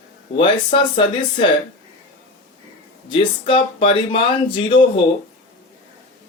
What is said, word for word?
वैसा सदिश है जिसका परिमाण जीरो हो